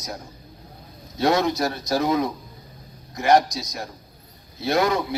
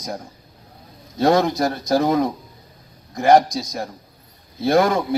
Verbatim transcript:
చేశారు, ఎవరు చెరువులు గ్రాప్ చేశారు, ఎవరు